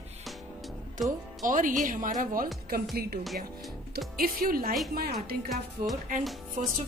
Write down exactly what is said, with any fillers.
तो और ये हमारा वॉल कंप्लीट हो गया। तो if you like my art and craft work and first of